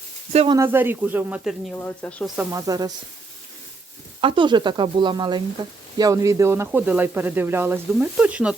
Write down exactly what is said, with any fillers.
Це вона за рік уже вматерніла, оця, що сама зараз. А теж така була маленька. Я он відео знаходила і передивлялась. Думаю, точно